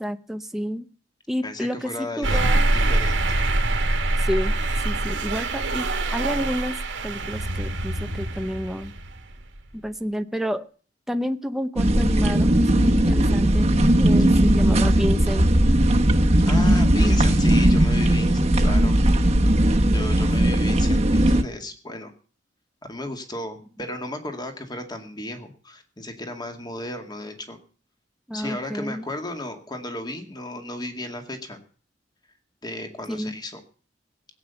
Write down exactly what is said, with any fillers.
Exacto, sí. Y Así lo que que sí fuera algo tuvo, diferente. sí, sí, sí, igual, pa- y hay algunas películas que pienso que también no me parecen de él, pero también tuvo un corto animado muy interesante que se llamaba Vincent. Ah, Vincent, sí, yo me vi Vincent, claro. Yo, yo me vi Vincent. Vincent es bueno. A mí me gustó, pero no me acordaba que fuera tan viejo. Pensé que era más moderno, de hecho. Sí, Ah, ok, ahora que me acuerdo, no, cuando lo vi, no, no vi bien la fecha de cuando se sí. hizo.